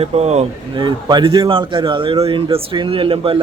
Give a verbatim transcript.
ഇപ്പോൾ പരിചയമുള്ള ആൾക്കാർ അതായത് ഇൻഡസ്ട്രിയിൽ നിന്ന് ചെല്ലുമ്പോൾ